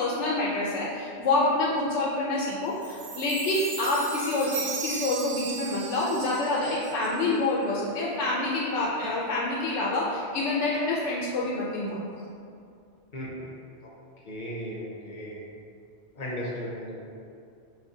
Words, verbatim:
Personal matters है, वो आप अपना खुद सॉल्व करना सीखो, लेकिन आप किसी और चीज़ किसी और को बीच में मत लाओ। ज़्यादा से ज़्यादा एक फैमिली इन्वॉल्व हो सकती है, फैमिली के बा अ, फैमिली के अलावा इवन दैट अपने फ्रेंड्स को भी मत इन्वॉल्व करो। हुँ, ओके, ओके। Understood, understood.